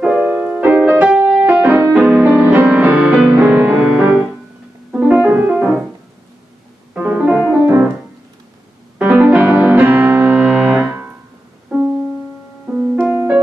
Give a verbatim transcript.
(no speech)